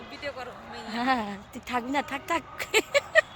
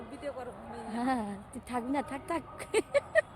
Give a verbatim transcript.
Video করো। হ্যাঁ তুই থাকবি না, থাক থাক।